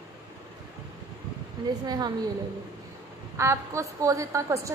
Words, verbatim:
जिसमें हम ये ले लें। आपको सपोज इतना क्वेश्चन